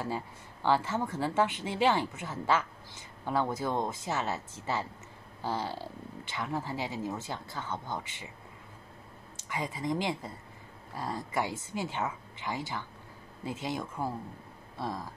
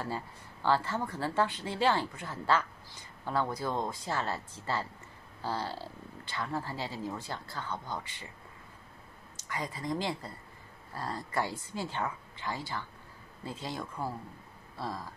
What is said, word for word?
呢，啊，他们可能当时那量也不是很大，完了我就下了鸡蛋，呃，尝尝他家的牛肉酱，看好不好吃。还有他那个面粉，呃，擀一次面条尝一尝。哪天有空，呃，